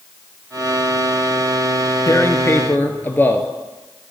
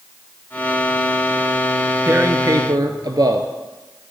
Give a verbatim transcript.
Tearing paper above.